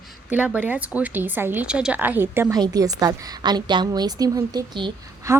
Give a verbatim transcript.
तिला बऱ्याच गोष्टी सायलीच्या ज्या आहेत त्या माहिती असतात आणि त्यामुळेच ती म्हणते की हा